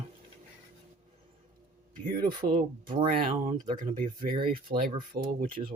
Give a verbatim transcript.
Beautiful brown. They're going to be very flavorful, which is